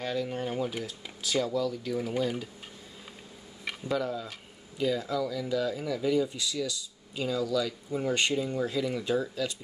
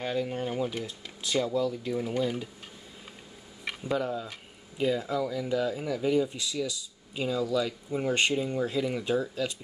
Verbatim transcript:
had in there, and I wanted to see how well they do in the wind. But uh yeah, oh, and uh in that video, if you see us, you know, like when we're shooting, we're hitting the dirt, that's